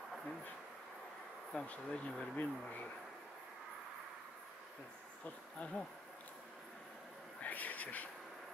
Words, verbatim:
Видиш? Там середня вербіна вже. А що? Як ж?